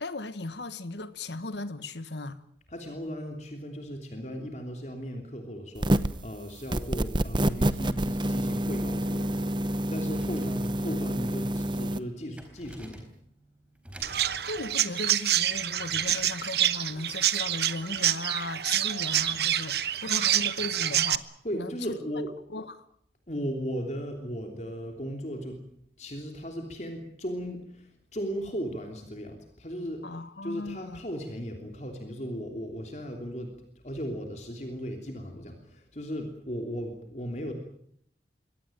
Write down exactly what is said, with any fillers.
哎，我还挺好奇，你这个前后端怎么区分啊？它前后端区分就是前端一般都是要面客，或者说呃是要做呃语音会话，但是后端后端就就是技术技术。那你不觉得就是因为如果直接面向客户的话，你们接触到的人员啊、资源啊，就是不同行业的背景也好，会就是能接触到多吗？我我我的我的工作就其实它是偏中中后端是这个样子，它就是就是它啊，靠前也不靠前，就是我我我现在的工作，而且我的实习工作也基本上都这样，就是我我我没有